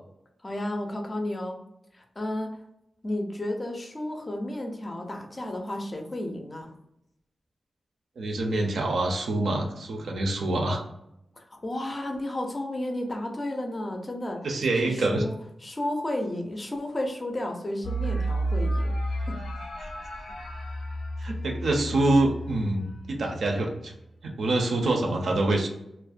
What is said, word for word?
好呀，我考考你哦。嗯，你觉得书和面条打架的话，谁会赢啊？肯定是面条啊，输嘛，输肯定输啊，哇，你好聪明啊，你答对了呢，真的这是谐音梗。书，书会赢，书会输掉，所以是面条会赢。那个输，嗯，一打架就就无论输做什么，他都会输。